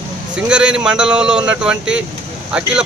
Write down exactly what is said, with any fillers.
సింగరేణి మండలంలో ఉన్నటువంటి అఖిల